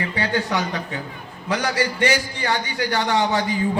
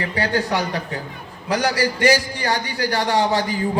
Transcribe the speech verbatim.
पैंतीस साल तक है, मतलब इस देश की आधी से ज़्यादा आबादी युवा